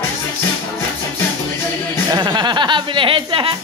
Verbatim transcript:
Bilis!